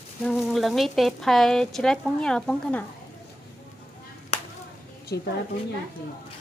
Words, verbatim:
lần đi tê phải chỉ lấy bông nhà là bông cái nào chỉ lấy bông nhà thì